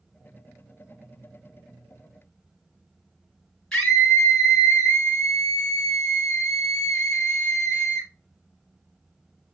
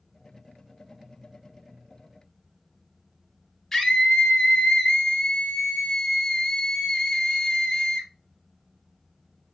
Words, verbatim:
(no speech)